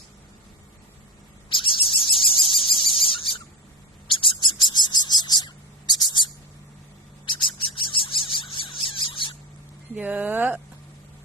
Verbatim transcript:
เยอะ